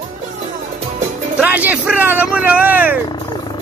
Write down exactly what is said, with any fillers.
Trage frână, mână, băi!